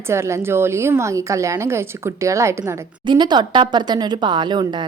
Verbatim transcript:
ചേർല്ലാം ജോലിയും വാങ്ങി കല്യാണം കഴിച്ച് കുട്ടികളായിട്ട് നടക്കും. ഇതിൻ്റെ തൊട്ടപ്പുറത്ത് തന്നെ ഒരു പാലം ഉണ്ടായിരുന്നു.